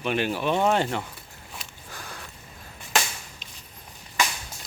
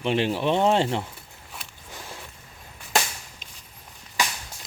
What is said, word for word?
บางหนึ่งโอ้ยเนาะ